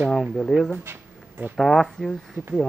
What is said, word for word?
Beleza? É Tássio Cipriano.